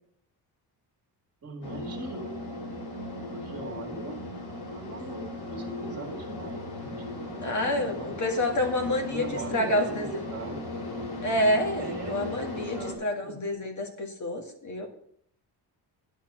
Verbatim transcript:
No Nigéria, porque olha, coisa pesadinha. Ah, o pessoal tem uma mania de Memória estragar os desenhos. resgatada. É, uma É, mania de estragar os desenhos das pessoas. Eu.